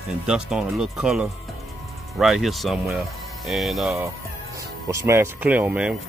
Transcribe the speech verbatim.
and dust on a little color right here somewhere, and uh, we'll smash the clay on, man.